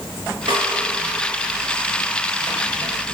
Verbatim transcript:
(no speech)